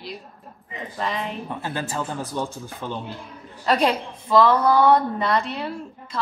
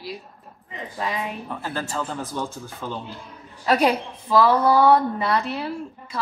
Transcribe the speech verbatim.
You. Bye. Oh, and then tell them as well to follow me. Okay, follow Nadim.